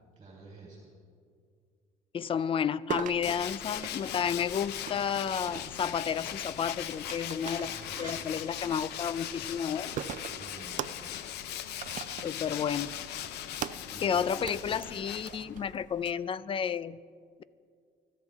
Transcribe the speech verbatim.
Claro, es eso. Y son buenas. A mí de danza me también me gusta Zapatero a su zapato, creo que es una de las de las películas que me ha gustado muchísimo ver, superbuena. ¿Qué otra película así me recomiendas de